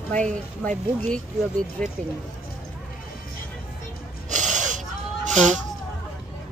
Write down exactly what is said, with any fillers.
my my boogie will be dripping. Huh?